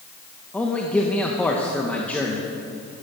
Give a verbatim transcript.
Only give me a horse for my journey.